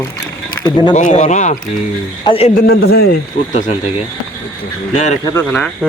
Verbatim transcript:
কম না আজ এর দিন থেকে উঠতেছেন থেকে না রেখে তো না